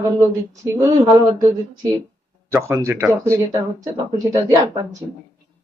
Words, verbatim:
গন্ধ দিচ্ছি, ভালো মতো দিচ্ছি, যখন যেটা যখন যেটা হচ্ছে তখন সেটা দিয়ে আর পাচ্ছি না।